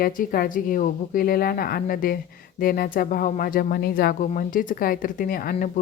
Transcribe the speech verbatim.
याची काळजी घेऊ. भुकेलेल्यांना अन्न दे देण्याचा भाव माझ्या मनी जागो. म्हणजेच काय तर तिने अन्नपूर्णा